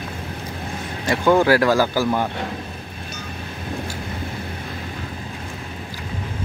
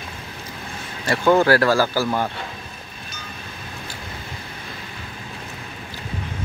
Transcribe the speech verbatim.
देखो रेड वाला कलमार।